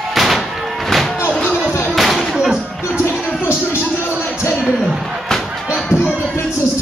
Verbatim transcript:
Oh, look at the fabulous animals. They're taking their frustrations out like teddy bear. That poor defenseless